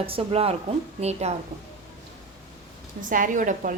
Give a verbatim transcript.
ஃப்ளெக்சிபிளாக இருக்கும், நீட்டாக இருக்கும். சாரியோட பல்லு